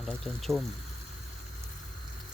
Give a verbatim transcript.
แล้วจนชุ่ม